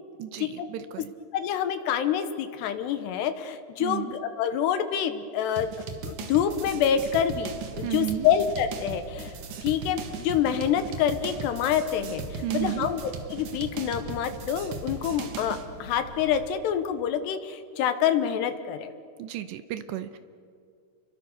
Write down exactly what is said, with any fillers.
जी, ठीक है? बिल्कुल। उससे पहले हमें काइंडनेस दिखानी है, जो हुँ, ग रोड पे अ, धूप में बैठकर भी हुँ, जो हुँ, सेल करते हैं, ठीक है? जो मेहनत करके कमाते हैं, हुँ, मतलब हुँ, हम बोलते हैं कि भीख न मत दो, उनको अ, हाथ पैर अच्छे तो उनको बोलो कि जाकर मेहनत करें। जी, जी, बिल्कुल।